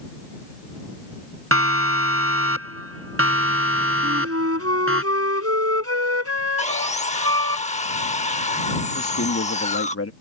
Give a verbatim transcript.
This game goes with a light red.